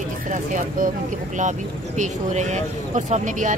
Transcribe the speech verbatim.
जिस तरह से अब उनके वकला भी पेश हो रहे हैं और सामने भी आ